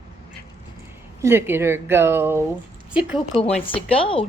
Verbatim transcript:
Look at her go. The Coco wants to go.